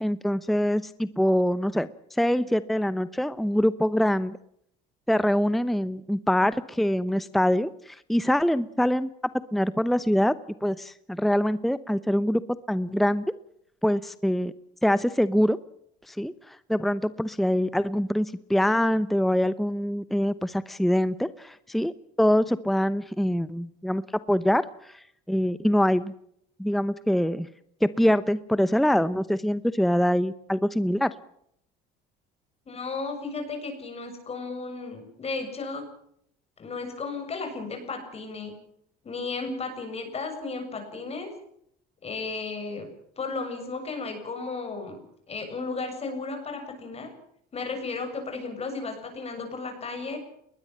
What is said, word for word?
Entonces, tipo, no sé, seis, siete de la noche, un grupo grande se reúnen en un parque, un estadio y salen, salen a patinar por la ciudad y pues realmente al ser un grupo tan grande, pues eh, se hace seguro, ¿sí? De pronto por si hay algún principiante o hay algún eh, pues accidente, ¿sí? Todos se puedan, eh, digamos que apoyar eh, y no hay, digamos que, que pierde por ese lado. No sé si en tu ciudad hay algo similar. No, fíjate que aquí no es común. De hecho, no es común que la gente patine, ni en patinetas, ni en patines, eh, por lo mismo que no hay como eh, un lugar seguro para patinar. Me refiero que, por ejemplo, si vas patinando por la calle,